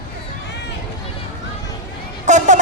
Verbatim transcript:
కొంత